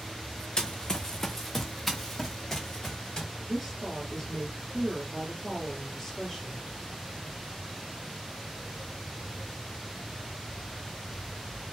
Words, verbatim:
This thought is made clear by the following discussion.